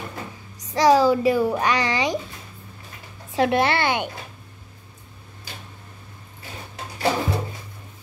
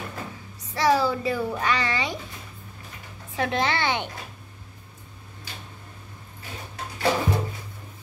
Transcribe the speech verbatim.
So do I. So do I.